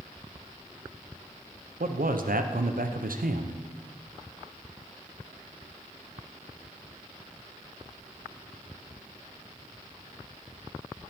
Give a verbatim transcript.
What was that on the back of his hand?